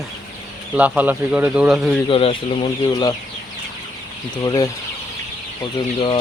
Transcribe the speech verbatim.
লাফালাফি করে দৌড়াদৌড়ি করে আসলে মুরগিগুলা ধরে ওজন দেওয়া